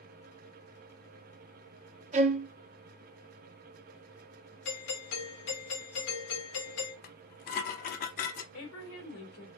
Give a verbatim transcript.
Abraham Lincoln